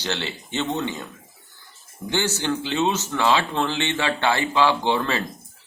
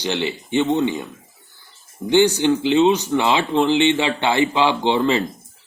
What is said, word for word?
चले, ये वो नियम। This includes not only the type of government